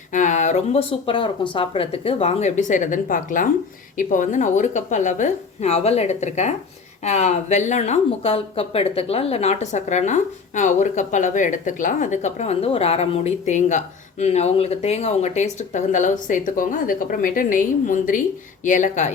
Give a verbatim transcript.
ரொம்ப சூப்பராக இருக்கும் சாப்பிட்றதுக்கு. வாங்க எப்படி செய்கிறதுன்னு பார்க்கலாம். இப்போ வந்து நான் ஒரு கப் அளவு அவல் எடுத்திருக்கேன். வெல்லம்னா முக்கால் கப் எடுத்துக்கலாம், இல்லை நாட்டு சர்க்கரைனா ஒரு கப் அளவு எடுத்துக்கலாம். அதுக்கப்புறம் வந்து ஒரு அரை மூடி தேங்காய், உங்களுக்கு தேங்காய் உங்கள் டேஸ்ட்டுக்கு தகுந்த அளவு சேர்த்துக்கோங்க. அதுக்கப்புறமேட்டு நெய், முந்திரி, ஏலக்காய்